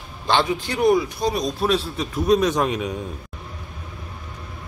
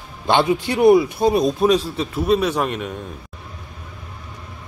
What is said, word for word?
나주 티롤 처음에 오픈했을 때 두 배 매상이네.